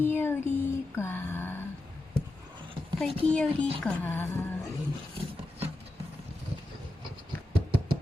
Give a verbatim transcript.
เที่ยวดีกว่าไปเที่ยวดีกว่า